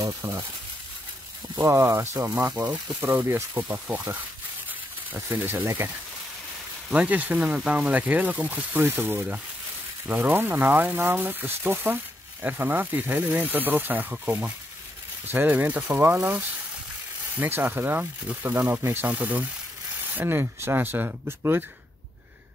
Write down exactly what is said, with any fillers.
Wat vandaag. Hoppa, zo maken we ook de Proteus koppa vochtig. Dat vinden ze lekker. Plantjes vinden het namelijk heerlijk om gesproeid te worden. Waarom? Dan haal je namelijk de stoffen er vanaf die het hele winter erop zijn gekomen. Dus de hele winter verwaarloosd. Niks aan gedaan. Je hoeft er dan ook niks aan te doen. En nu zijn ze besproeid.